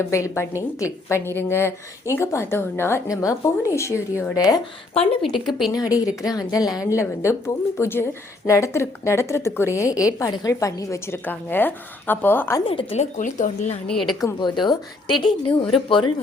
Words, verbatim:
Bell பண்ணி click பண்ணிடுங்க. இங்கே பார்த்தோம்னா நம்ம புவனேஸ்வரியோட பண்ணை வீட்டுக்கு பின்னாடி இருக்கிற அந்த லேண்டில் வந்து பூமி பூஜை நடத்துற நடத்துறதுக்குரிய ஏற்பாடுகள் பண்ணி வச்சுருக்காங்க. அப்போது அந்த இடத்துல குழி தோண்டலான்னு எடுக்கும்போது திடீர்னு ஒரு பொருள்